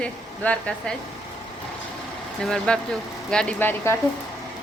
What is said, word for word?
Dwarka side ને મારા બાપ જો ગાડી બારી કાઢે